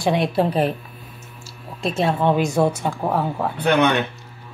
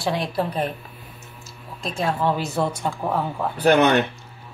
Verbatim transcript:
Sa na itong kay okay lang ang results ako ang kuan. Sa man ni?